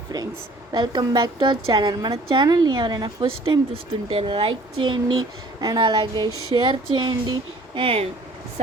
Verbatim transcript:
Friends, welcome back to our channel. మన ఛానల్ని ఎవరైనా ఫస్ట్ టైం చూస్తుంటే లైక్ చేయండి అండ్ అలాగే షేర్ చేయండి అండ్